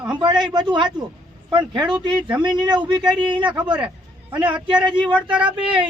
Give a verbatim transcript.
સંભાળે બધું સાચું, પણ ખેડૂત જમીન ને ઉભી કરી એને ખબર હે, અને અત્યારે જે વળતર આપે